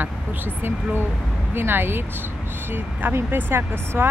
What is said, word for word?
Pur și simplu vin aici și am impresia că soarele